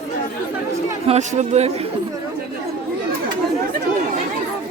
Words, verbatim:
Hoş bulduk.